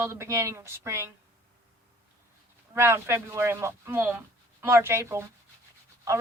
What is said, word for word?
the beginning of spring, around February, March, April.